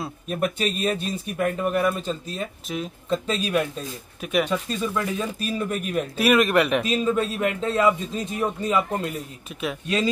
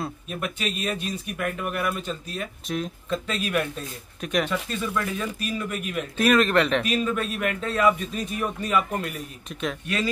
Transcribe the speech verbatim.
ये बच्चे की है, जीन्स की पैंट वगैरह में चलती है जी। कत्ते की बेल्ट है ये, ठीक है। छत्तीस रुपए डजन, तीन रुपए की बेल्ट, तीन रुपए की बेल्ट है, तीन रुपए की बेल्ट है। ये आप जितनी चाहिए उतनी आपको मिलेगी, ठीक है। ये